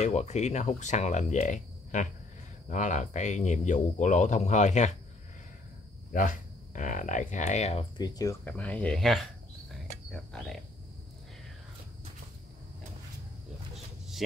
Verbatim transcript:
cái quạt khí nó hút xăng lên dễ ha. Đó là cái nhiệm vụ của lỗ thông hơi ha. Rồi à, đại khái à, phía trước cái máy vậy ha. Đấy, rất là đẹp.